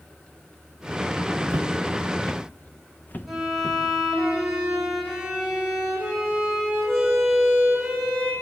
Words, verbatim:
(no speech)